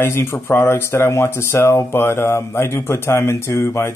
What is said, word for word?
for products that I want to sell, but um, I do put time into my